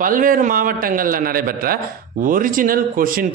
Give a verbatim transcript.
பல்வேறு மாவட்டங்களில் நடைபெற்ற ஒரிஜினல் கொஷின்